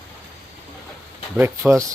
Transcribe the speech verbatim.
breakfast